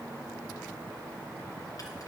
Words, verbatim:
(no speech)